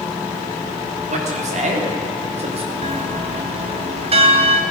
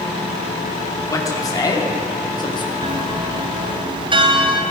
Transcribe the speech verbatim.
What do you say?